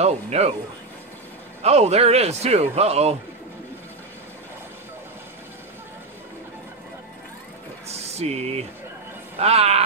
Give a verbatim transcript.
Oh, no. Oh, there it is, too. Uh-oh. Let's see. Ah!